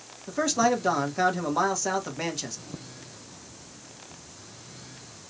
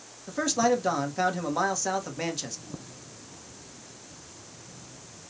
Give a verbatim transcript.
The first light of dawn found him a mile south of Manchester.